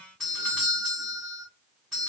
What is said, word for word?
(no speech)